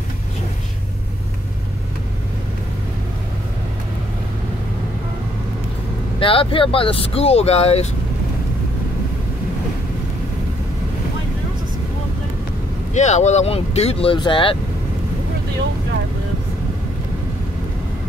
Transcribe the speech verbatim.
Now up here by the school, guys. Wait, there was a school up there? Yeah, where that one dude lives at. Where the old guy lives.